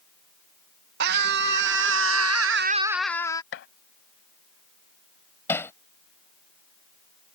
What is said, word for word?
(no speech)